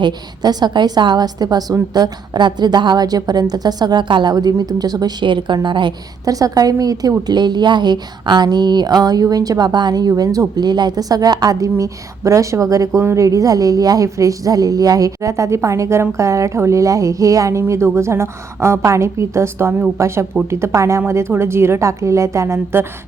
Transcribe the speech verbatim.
तर सकाळी सहा वाजतेपासून तर रात्री दहा वाजेपर्यंतचा सगळा कालावधी मी तुमच्यासोबत शेअर करणार आहे। तर सकाळी मी इथे उठलेली आहे आणि युवेनचे बाबा आणि युवेन झोपलेला आहे। तर सगळ्या आधी मी ब्रश वगैरे करून रेडी झालेली आहे, फ्रेश झालेली आहे। सगळ्यात आधी पाणी गरम करायला ठेवलेले आहे। हे आणि मी दोघं जण पाणी पित असतो आम्ही उपाशापोटी। तर पाण्यामध्ये थोडं जिरं टाकलेलं आहे, त्यानंतर